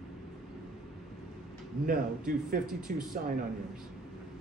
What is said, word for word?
No, do fifty-two sign on yours.